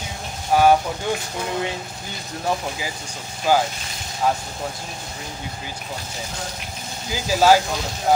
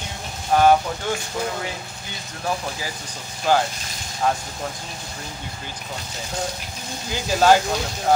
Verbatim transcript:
Uh, for those following, please do not forget to subscribe as we continue to bring you great content. Click a like on the uh,